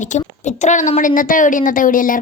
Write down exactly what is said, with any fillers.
ഇത്രയാണ് നമ്മുടെ ഇന്നത്തെ വീഡിയോ ഇന്നത്തെ വീഡിയോ എല്ലാവർക്കും